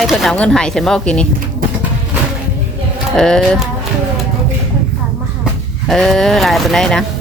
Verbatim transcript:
ให้เพิ่นเอาเงินให้ฉันบ่กินนี่เออเออหลายปานใดนะ